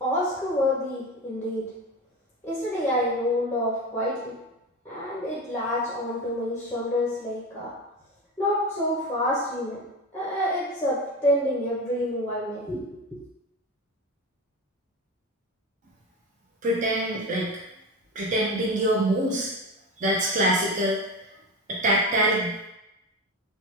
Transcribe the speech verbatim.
Oscar-worthy indeed. Yesterday I rolled off quietly and it latched onto my shoulders like a not so fast human. Uh, it's uh, pretending every move I make. Pretend like pretending your moves. That's classical tactile